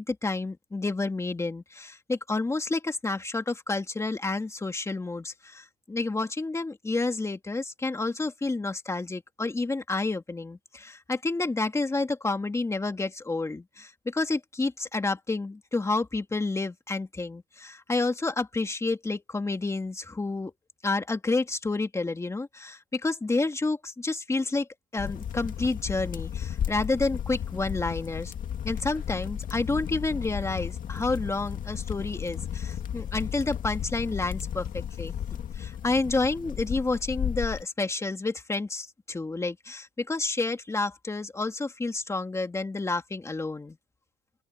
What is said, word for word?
the time they were made in, like almost like a snapshot of cultural and social moods. Like watching them years later can also feel nostalgic or even eye opening. I think that that is why the comedy never gets old, because it keeps adapting to how people live and think. I also appreciate like comedians who are a great storyteller, you know, because their jokes just feels like um, complete journey rather than quick one liners. And sometimes I don't even realize how long a story is, mm, until the punchline lands perfectly. I enjoying rewatching the specials with friends too, like because shared laughters also feel stronger than the laughing alone.